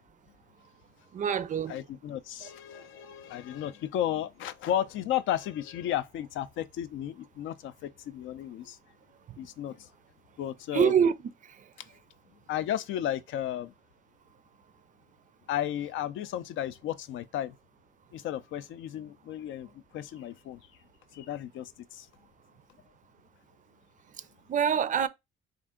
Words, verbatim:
Mad o. I did not. I did not because, but it's not as if it really affects affected me. It's not affecting me anyways. It's not. But um, I just feel like uh, I am doing something that is worth my time instead of pressing using maybe uh, pressing my phone. So that is just it. Well,